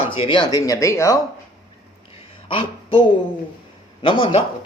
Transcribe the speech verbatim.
làm gì riêng thêm nhật đấy không à bù nó mà nó